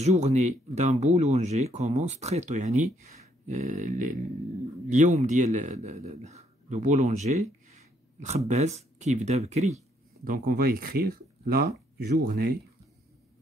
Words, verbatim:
journée d'un boulanger commence très tôt. يعني اليوم ديال le boulanger الخباز كيبدا بكري. Donc on va écrire la journée